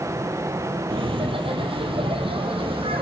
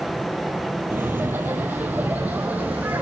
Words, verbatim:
(no speech)